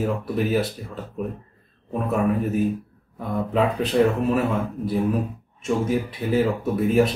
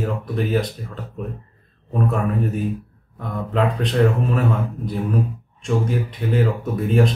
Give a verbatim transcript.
রক্ত বেরিয়ে আসলে হঠাৎ করে কোনো কারণে যদি ব্লাড প্রেশার এরকম মনে হয় যে মুখ চোখ দিয়ে ঠেলে রক্ত বেরিয়ে আসে